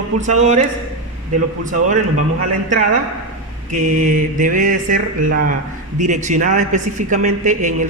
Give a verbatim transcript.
Pulsadores, de los pulsadores nos vamos a la entrada, que debe ser la direccionada específicamente en el